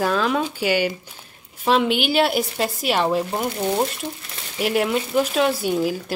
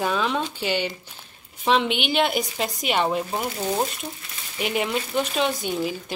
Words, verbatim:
amam, que é Família Especial. É bom gosto. Ele é muito gostosinho. Ele tem